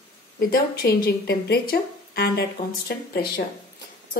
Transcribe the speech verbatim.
without changing temperature and at constant pressure. So